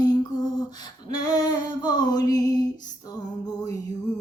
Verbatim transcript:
Неволі з тобою.